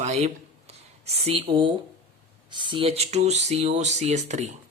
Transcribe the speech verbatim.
five C O C H two C O C S three.